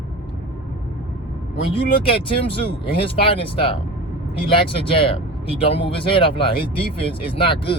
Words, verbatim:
When you look at Tim Tszyu and his fighting style, he lacks a jab. He don't move his head off line. His defense is not good.